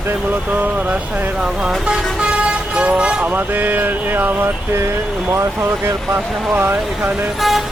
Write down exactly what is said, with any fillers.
মূলত রাজশাহীর আভার। তো আমাদের এই আভারটি মহাসড়কের পাশে হওয়ায় এখানে